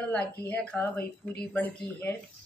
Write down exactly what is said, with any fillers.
लगी है। खा भाई पूरी बन गई है।